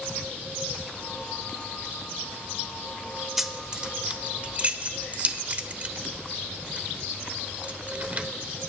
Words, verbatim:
(no speech)